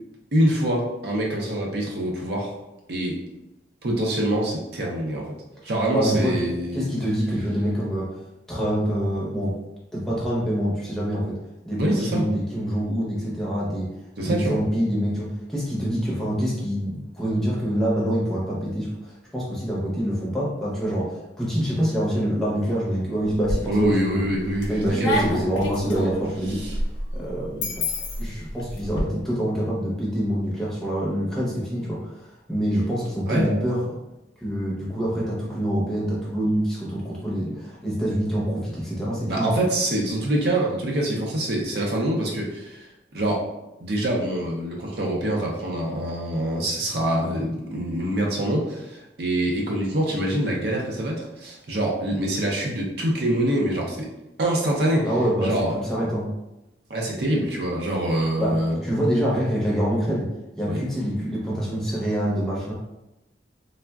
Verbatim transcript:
Une fois, un mec comme ça dans le pays se trouve au pouvoir et potentiellement c'est terminé en fait. Genre vraiment, Ouais, mais toi, qu'est-ce c'est. qui te dit que tu vois des mecs comme euh, Trump, euh, bon, peut-être pas Trump, mais bon, tu sais jamais en fait, des Oui, c'est ça. Poutine, des Kim Jong-un, et cetera, des, C'est ça, des tu vois. Trumpies, des mecs, tu vois. Qu'est-ce qui te dit que, enfin, qu'est-ce qui pourrait nous dire que là, maintenant, ils pourraient pas péter? Je, je pense qu'aussi d'un côté, ils le font pas. Bah, tu vois, genre, Poutine, je sais pas s'il a réussi l'arme nucléaire, je me dis que ouais, oui, bah, si, Oui, forcément, oui, si. oui, oui, oui, Oui, oui, bah, je sais, c'est t'inquiète. c'est vraiment principe de la guerre froide, je me dis. Euh, je pense qu'ils auraient été totalement capables de péter le monde nucléaire sur la- l'Ukraine, c'est fini, tu vois. Mais je pense qu'ils ont Ouais. tellement peur que du coup, après, tu as toute l'Union européenne, tu as tout l'ONU qui se retourne contre les, les États-Unis qui en profitent, et cetera. C'est Bah, en fini. fait, c'est dans tous les cas, dans tous les cas, s'ils font ça, c'est c'est la fin du monde parce que, genre, déjà, bon, euh, le continent européen va prendre un, un- ce sera une, une merde sans nom. Et économiquement, t'imagines la galère que ça va être? Genre, mais c'est la chute de toutes les monnaies, mais genre, c'est instantané. Ah ouais, bah, c'est tout qui Genre, s'arrête, hein. là, c'est terrible, tu vois. Genre, Bah, euh, tu le vois déjà, rien qu'avec la guerre en Ukraine, il y a pris, tu sais, les, les plantations de céréales, de machin.